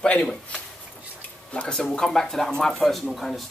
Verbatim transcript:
But anyway, like I said, we'll come back to that on my personal kind of